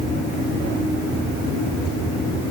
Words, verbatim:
(no speech)